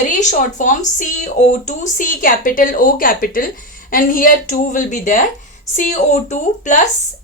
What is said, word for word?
very short form C O two, C capital O capital, and here two will be there. C O two plus